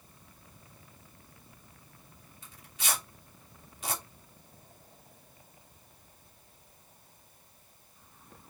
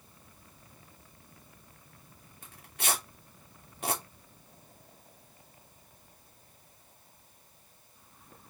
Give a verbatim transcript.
(no speech)